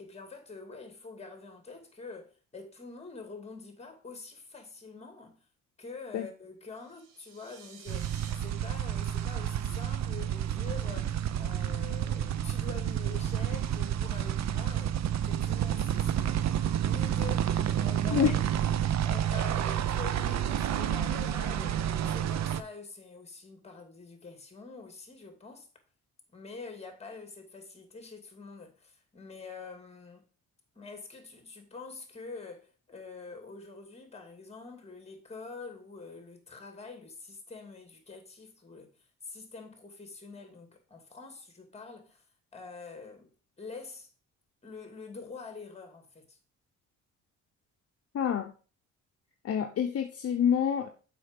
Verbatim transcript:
Et puis en fait, euh, ouais, il faut garder en tête que bah, tout le monde ne rebondit pas aussi facilement que, Ouais. euh, qu'un autre, tu vois. Donc euh, c'est pas, euh, c'est pas aussi simple de dire euh, tu dois vivre l'échec pour aller plus loin. Effectivement, c'est c'est une méthode euh, Ouais. valable. Euh, comme tout est valable. C'est comme ça, c'est aussi une part d'éducation aussi, je pense. Mais il n'y a pas euh, cette facilité chez tout le monde. Mais, euh, mais est-ce que tu, tu penses que euh, aujourd'hui, par exemple, l'école ou euh, le travail, le système éducatif ou le système professionnel, donc en France, je parle, euh, laisse le, le droit à l'erreur, en fait? Ah. Alors effectivement,